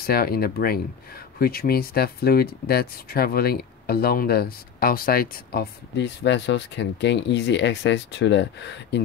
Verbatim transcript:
cell in the brain, which means that fluid that's traveling along the outside of these vessels can gain easy access to the